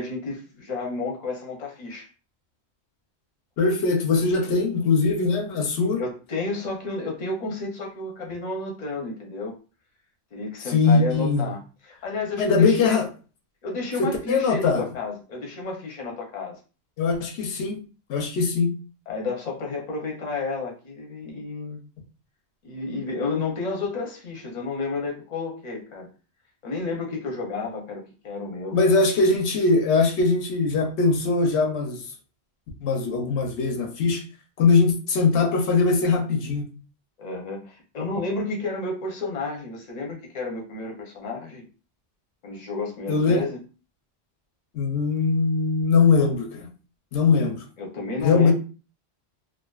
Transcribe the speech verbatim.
a gente já monta, começa a montar a ficha. Perfeito. Você já tem, inclusive, né, a sua? Eu tenho, só que eu, eu tenho o conceito, só que eu acabei não anotando, entendeu? Teria que sentar Sim. e anotar. Aliás, eu Ainda bem deixei, que a... eu deixei uma ficha aí na tua casa. Eu deixei uma ficha na tua casa. Eu acho que sim. Eu acho que sim. Aí dá só para reaproveitar ela aqui e, e, e ver. Eu não tenho as outras fichas, eu não lembro onde é que eu coloquei, cara. Eu nem lembro o que, que eu jogava, cara, o que, que era o meu. Mas eu acho que a gente, eu acho que a gente já pensou já umas, umas, algumas vezes na ficha. Quando a gente sentar para fazer vai ser rapidinho. Uhum. Eu não lembro o que, que era o meu personagem. Você lembra o que, que era o meu primeiro personagem? Quando a gente jogou as primeiras vezes? Hum, não lembro, cara. Não lembro. Eu também não Realmente... lembro.